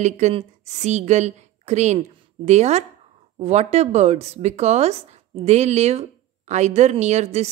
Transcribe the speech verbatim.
pelican, seagull, crane. They are water birds because they live either near this